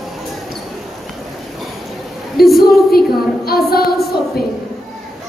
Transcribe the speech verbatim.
Disqualificar Azal Sopé.